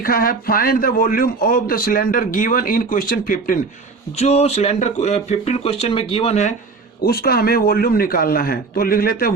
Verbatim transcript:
लिखा है find the volume of the cylinder given in question fifteen. जो cylinder fifteen question में given है उसका हमें वॉल्यूम निकालना है। तो लिख लेते हैं